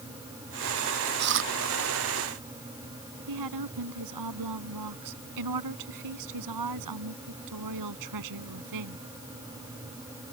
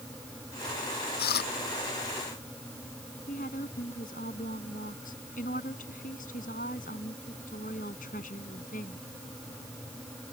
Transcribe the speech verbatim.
He had opened his oblong locks in order to feast his eyes on the pictorial treasure within.